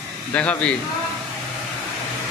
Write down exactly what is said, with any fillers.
দেখাবি।